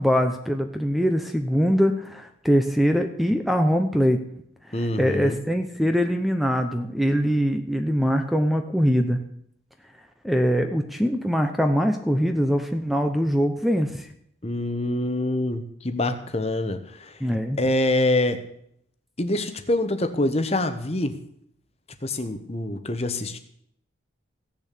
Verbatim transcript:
base pela primeira, segunda, terceira e a home plate. Uhum. É, é sem ser eliminado. Ele, ele marca uma corrida. É, o time que marcar mais corridas ao final do jogo vence. Hum, que bacana. É. É, e deixa eu te perguntar outra coisa. Eu já vi, tipo assim, o que eu já assisti